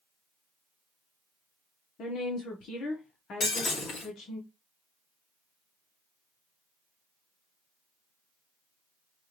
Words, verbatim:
Their names were Peter, Isaac, Rich, and